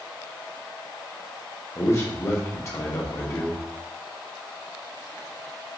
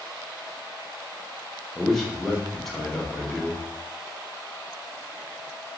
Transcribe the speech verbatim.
I wish it weren't tied up, I do.